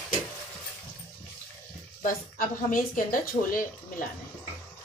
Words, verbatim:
बस अब हमें इसके अंदर छोले मिलाने हैं।